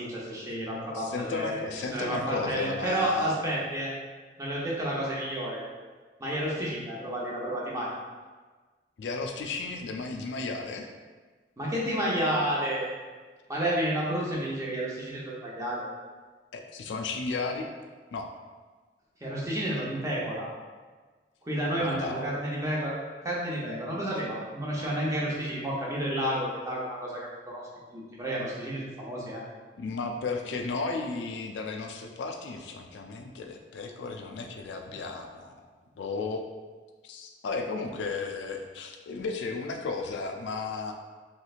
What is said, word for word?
cioè se scegli l'altra parte Sento dove, una co sento dove va a una cosa. fratello però aspetti eh, non le ho detto la cosa migliore. Ma gli arrosticini l'hai provati, l'hai provati mai? Gli arrosticini de mai di maiale? Ma che di maiale? Ma lei viene in Abruzzo e mi dice che gli arrosticini sono di maiale. Eh, si fanno cinghiali? No. Gli arrosticini sono di pecora. Qui da noi Ah, mangiamo cavolo. carne di pecora. Carne di pecora, non lo sapevamo, non conosceva neanche gli arrosticini. Ma ho capito il lago, che il lago è una cosa che conoscono tutti, però gli arrosticini sono famosi, eh. Ma perché noi dalle nostre parti, francamente, le pecore non è che le abbiamo. Boh. Vabbè, comunque, invece una cosa, ma